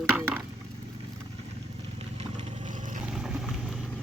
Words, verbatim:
(no speech)